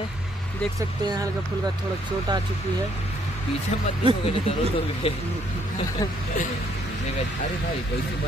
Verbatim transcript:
देख सकते हैं हल्का फुल्का थोड़ा चोट आ चुकी है। पीछे मत देखो। अरे भाई